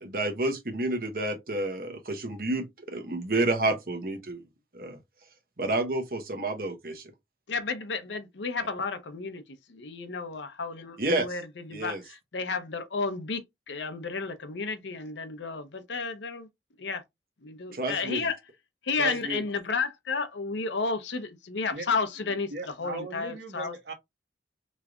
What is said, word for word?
a diverse community that uh, Khashumbiyut, um, very hard for me to, uh, but I'll go for some other occasion. Yeah, but, but but we have a lot of communities. You know how yes, where they yes. they have their own big umbrella community and then go. But uh, they're, yeah, we do. Uh, here here in, in Nebraska, we all we have yeah. South Sudanese yeah. the whole entire South.